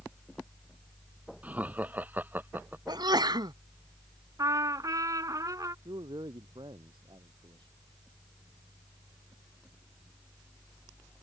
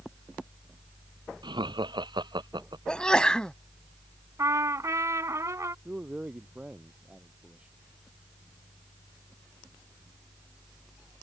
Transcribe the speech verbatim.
We were very good friends, added Felicia.